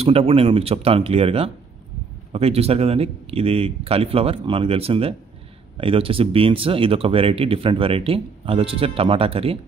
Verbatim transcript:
తీసుకుంటప్పుడు నేను మీకు చెప్తాను క్లియర్గా. ఓకే, ఇది చూసారు కదండి, ఇది కాలీఫ్లవర్ మనకు తెలిసిందే. ఇది వచ్చేసి బీన్స్, ఇది ఒక వెరైటీ, డిఫరెంట్ వెరైటీ. అది వచ్చేసి టమాటా కర్రీ.